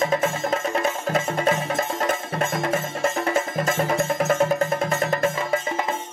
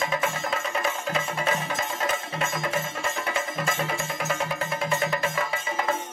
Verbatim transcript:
(no speech)